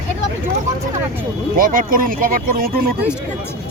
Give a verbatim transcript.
cover করুন cover করুন উঠুন উঠুন